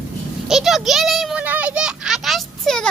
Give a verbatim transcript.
একটু গেলেই মনে হয় যে আকাশ ছিল।